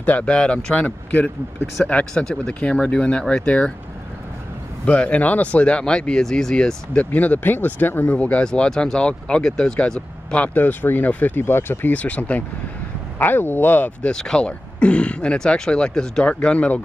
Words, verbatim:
that bad. I'm trying to get it, accent it with the camera doing that right there. But, and honestly, that might be as easy as, the, you know, the paintless dent removal guys, a lot of times I'll, I'll get those guys to pop those for, you know, fifty bucks a piece or something. I love this color. And it's actually like this dark gunmetal